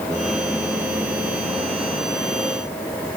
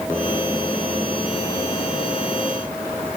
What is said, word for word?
(no speech)